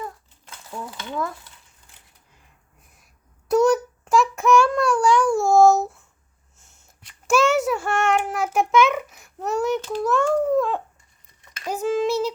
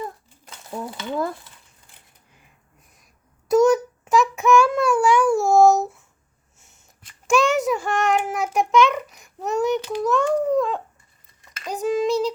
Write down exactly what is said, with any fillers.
Ого. Тут така мала лол. Теж гарна. Тепер велику лол із міні